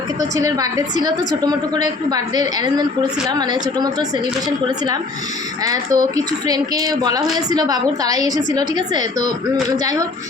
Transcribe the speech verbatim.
আজকে তো ছেলের বার্থডে ছিল, তো ছোটো মোটো করে একটু বার্থডে অ্যারেঞ্জমেন্ট করেছিলাম, মানে ছোটো মোটো সেলিব্রেশন করেছিলাম। তো কিছু ফ্রেন্ডকে বলা হয়েছিল বাবুর, তারাই এসেছিলো, ঠিক আছে। তো যাই হোক